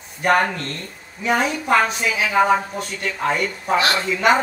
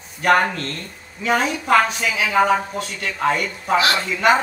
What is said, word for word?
nyanyi nyai panseng engalan positif aid pangperhinar